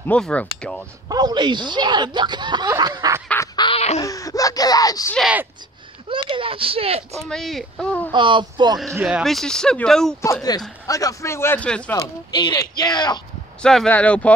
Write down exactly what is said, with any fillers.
Mother of God. Holy shit! Look, look at that shit! Look at that shit! Oh, mate. Oh, oh fuck yeah. This is so dope. Fuck this. I got three words for this, fella. Eat it, yeah! Sorry for that little pod.